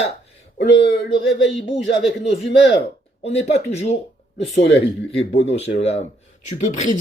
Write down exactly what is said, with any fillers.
le, le réveil bouge avec nos humeurs. On n'est pas toujours le soleil, Ribono Shel Olam. Tu peux prédire.